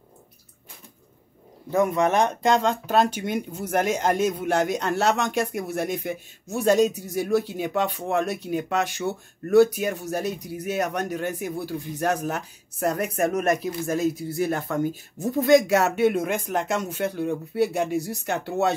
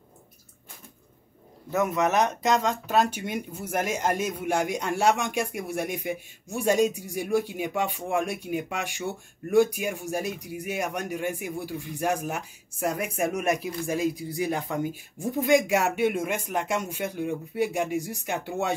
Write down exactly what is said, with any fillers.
Donc voilà, quand va trente minutes, vous allez aller vous laver. En lavant, qu'est-ce que vous allez faire? Vous allez utiliser l'eau qui n'est pas froide, l'eau qui n'est pas chaud, l'eau tiède, vous allez utiliser avant de rincer votre visage là. C'est avec cette eau là que vous allez utiliser la famille. Vous pouvez garder le reste là quand vous faites le reste. Vous pouvez garder jusqu'à trois jours.